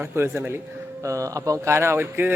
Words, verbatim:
Personally. അപ്പം കാരണം അവർക്ക്